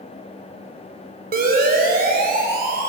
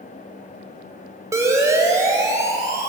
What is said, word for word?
(no speech)